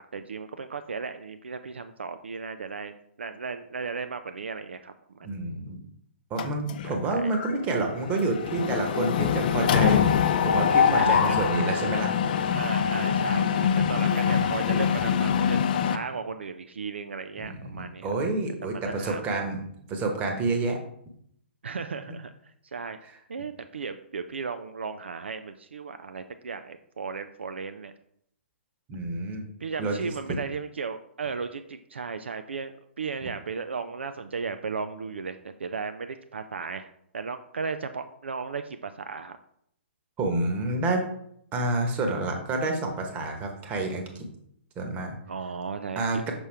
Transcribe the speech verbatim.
แต่จริงมันก็เป็นข้อเสียแหละจริงพี่ถ้าพี่ทำต่อพี่น่าจะได้น่าน่าน่าจะได้มากกว่านี้อะไรอย่างเงี้ยครับอืมเพราะมันผมว่ามันก็ไม่แก่หรอกมันก็อยู่ที่แต่ละคนที่จะพอใจผมว่าพี่พอใจในส่วนนี้แล้วใช่ไหมล่ะอ่าใช่ใช่แต่ตอนหลังกันเนี่ยพอจะเริ่มมาทำจะช้ากว่าคนอื่นอีกทีนึงอะไรเงี้ยประมาณนี้โอ้ยโอ้ยแต่ประสบการณ์ประสบการณ์พี่เยอะแยะใช่เอ๊ะแต่พี่เดี๋ยวพี่ลองลองหาให้มันชื่อว่าอะไรสักอย่างไอ้ Forest Forest เนี่ยอืมพี่จำชื่อมันไม่ได้ที่มันเกี่ยวเออโลจิสติกใช่ใช่พี่พี่อยากไปลองน่าสนใจอยากไปลองดูอยู่เลยแต่เสียดายไม่ได้ภาษาแต่น้องก็ได้เฉพาะน้องได้กี่ภาษาครับผมได้อ่าส่วนหลักๆก็ได้สองภาษาครับไทยอังกฤษส่วนมากอ๋อไทยอังกฤษ